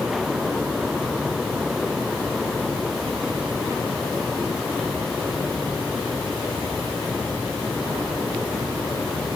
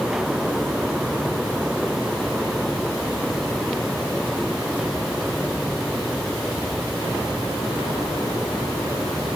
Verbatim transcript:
(no speech)